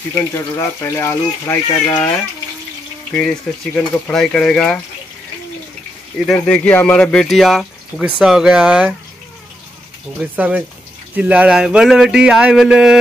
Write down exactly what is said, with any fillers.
Chicken चटोरा पहले आलू fry कर रहा है, फिर इसको चिकन को फ्राई करेगा। इधर देखिए हमारा बेटिया गुस्सा हो गया है, गुस्सा में चिल्ला रहा है। बोलो बेटी आए बोलो।